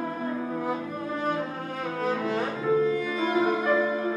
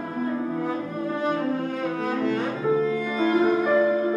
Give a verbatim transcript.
(no speech)